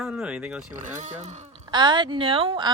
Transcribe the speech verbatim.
I don't know. Anything else you want to add, Gab? Uh, no.